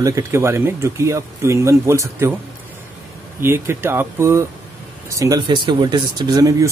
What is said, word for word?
Kit के बारे में, जो कि आप टू इन वन बोल सकते हो। ये किट आप सिंगल फेस के वोल्टेज स्टेबिलाइजर में भी यूज